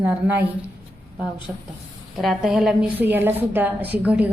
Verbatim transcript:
नाही पाहू शकता. तर आता ह्याला मी याला सुद्धा अशी घडी